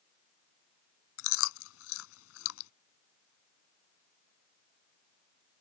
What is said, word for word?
(no speech)